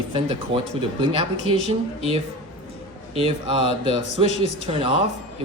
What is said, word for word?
Send the code to the Blink application. If if uh, the switch is turned off,